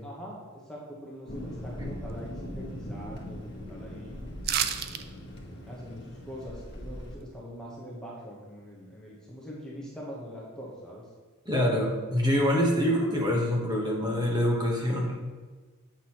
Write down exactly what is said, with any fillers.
Ага, exacto, pero no se está como tal ahí sintetizando, como tal ahí haciendo sus cosas. Nosotros estamos más en el background, como en el, en el- somos el guionista más no el actor, ¿sabes? Claro, yo igual, este, yo creo que igual ese es un problema de la educación,